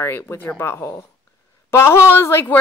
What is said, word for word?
Sorry, with okay. your butthole. Butthole is like where